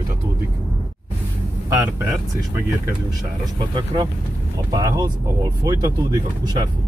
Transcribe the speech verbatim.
Folytatódik. Pár perc és megérkezünk Sárospatakra, apához, ahol folytatódik a kosárfutball.